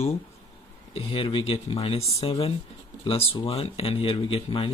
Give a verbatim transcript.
two, here we get minus seven plus one, and here we get minus